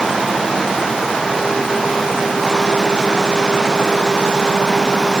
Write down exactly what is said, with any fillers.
(no speech)